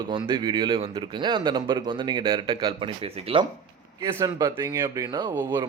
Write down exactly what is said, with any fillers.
வந்து வீடியோவில் வந்திருக்குங்க. அந்த நம்பருக்கு வந்து நீங்கள் டைரெக்டாக கால் பண்ணி பேசிக்கலாம். கேஸ்ன்னு பார்த்தீங்க அப்படின்னா ஒவ்வொரு